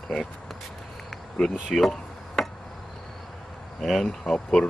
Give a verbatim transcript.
Okay, good and sealed. And I'll put it